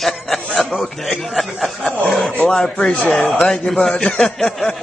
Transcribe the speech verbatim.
Okay. Well, I appreciate it. Thank you much.